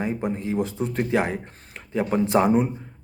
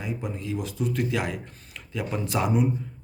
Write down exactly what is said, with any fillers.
नाही, पण ही वस्तुस्थिती आहे ती आपण जाणून